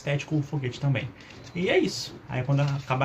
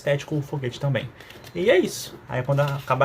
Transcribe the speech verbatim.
pet com o foguete também. E é isso. Aí quando acabar